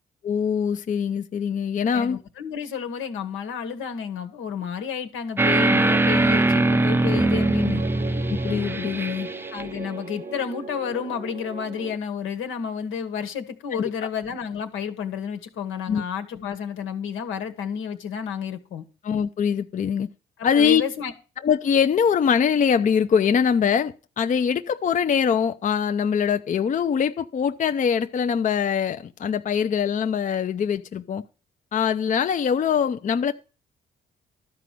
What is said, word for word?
ஓ! சரிங்க, சரிங்க. ஏன்னா எனக்கு முதல் முறை சொல்லும்போது எங்க அம்மாலாம் அழுதாங்க. எங்க அப்பா ஒரு மாரி ஆயிட்டாங்க. பேயுமா, பேயிருச்சு, இப்ப போய் பேயுது அப்படின்னு. புரியுது, புரியுதுங்க. அது நமக்கு இத்தன மூட்டை வரும் அப்படிங்கிற மாதிரியான ஒரு இது நம்ம வந்து வருஷத்துக்கு ஒரு கண்டிப்பா. தடவ தான் நாங்கலாம் பயிர் பண்றதுன்னு வச்சுக்கோங்க. நாங்க ம். ஆற்று பாசனத்த நம்பி தான் வர தண்ணிய வச்சு தான் நாங்க இருக்கோம். ஓ! புரியுது, புரியுதுங்க. அப்ப அது விவசாயம் நமக்கு என்ன ஒரு மனநிலை அப்படி இருக்கும்? ஏன்னா நம்ப அத எடுக்க போற நேரம், அ நம்மளோட எவ்வளோ உழைப்பு போட்டு அந்த இடத்துல நம்ப அந்த பயிர்கள் எல்லாம் நம்ம இது வச்சிருப்போம். அ அதனால எவ்வளோ நம்மள